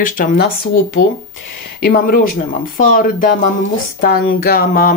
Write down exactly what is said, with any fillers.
Jeżdżam na słupu i mam różne, mam Forda, mam Mustanga, mam